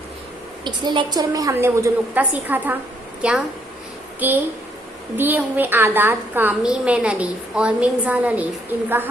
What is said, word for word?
पिछले लेक्चर में हमने वो जो नुक्ता सीखा था क्या कि दिए हुए आदाद का मीम एन अलीफ और मीम जाल अलीफ इनका